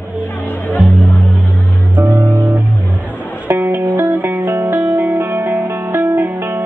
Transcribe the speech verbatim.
(no speech)